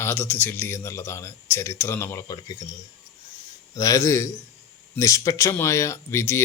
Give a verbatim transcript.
ആദത്ത് ചൊല്ലി എന്നുള്ളതാണ് ചരിത്രം നമ്മളെ പഠിപ്പിക്കുന്നത്. അതായത് നിഷ്പക്ഷമായ വിധി